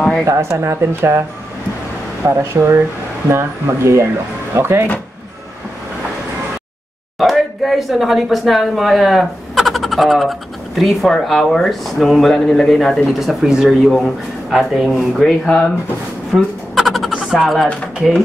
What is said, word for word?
Okay, taasan natin siya para sure na magyayalo. Okay? Alright guys, so nakalipas na ang mga uh, three to four hours nung mula na nilagay natin dito sa freezer yung ating Graham fruit salad cake.